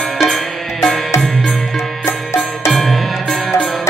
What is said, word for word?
Jai Jai